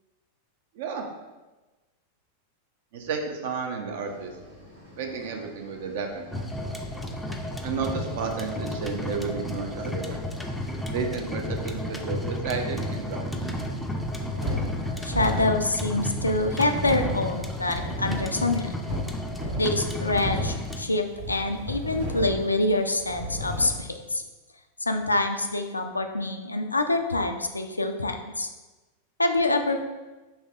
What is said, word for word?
Yeah. It's like the sun and the artist, making everything with a definite. I noticed patterns and shape everything much earlier. Latent versatility with the guided instructions. Shadows seems to have better hold than other zoning. They stretch, shift, and even play with your sense of space. Sometimes they comfort me, and other times they feel tense. Have you ever